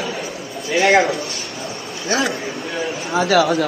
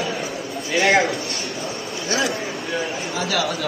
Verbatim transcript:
आ जाओ आ जाओ।